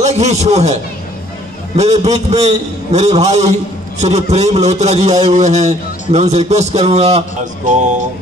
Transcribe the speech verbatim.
अलग ही शो है। मेरे बीच में मेरे भाई श्री प्रेम लोत्रा जी आए हुए हैं, मैं उनसे रिक्वेस्ट करूंगा। को